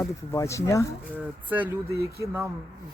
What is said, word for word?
До побачення. Це люди, які нам